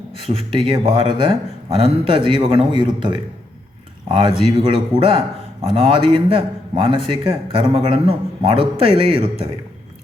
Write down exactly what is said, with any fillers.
ಸೃಷ್ಟಿಗೆ ಬಾರದ ಅನಂತ ಜೀವಗಣವು ಇರುತ್ತವೆ. ಆ ಜೀವಿಗಳು ಕೂಡ ಅನಾದಿಯಿಂದ ಮಾನಸಿಕ ಕರ್ಮಗಳನ್ನು ಮಾಡುತ್ತಲೇ ಇರುತ್ತವೆ.